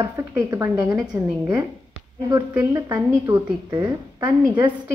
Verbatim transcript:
perfect ಐತೆ ಬಂಡೆ ಅಂಗನೆ ಚೆನ್ನಿಂಗ್ ಈಗ ಒಂದು ತೆಲ್ಲು ತಣ್ಣಿ ತೋತಿತ್ತು ತಣ್ಣಿ ಜಸ್ಟ್